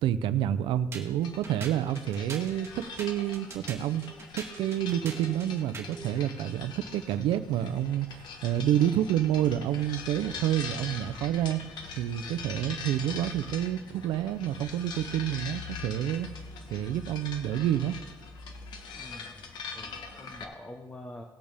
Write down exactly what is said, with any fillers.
tùy cảm nhận của ông, kiểu có thể là ông sẽ thích cái, có thể ông thích cái nicotine đó, nhưng mà cũng có thể là tại vì ông thích cái cảm giác mà ông uh, đưa điếu thuốc lên môi rồi ông kéo một hơi rồi ông nhả khói ra, thì có thể thì lúc đó thì cái thuốc lá mà không có nicotine thì nó có thể sẽ giúp ông đỡ ghiền á. Ông bảo ông uh...